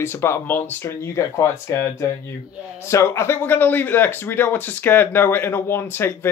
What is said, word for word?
It's about a monster and you get quite scared, don't you? Yeah. So I think we're going to leave it there because we don't want to scare Noah in a one-take video.